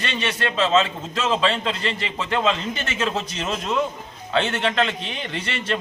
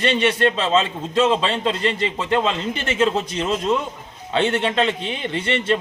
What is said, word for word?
resign చేస్తే వాళ్ళకి ఉద్యోగ భయంతో రిజైన్ చేయకపోతే వాళ్ళ ఇంటి దగ్గరకు వచ్చి ఈరోజు ఐదు గంటలకి రిజైన్ చే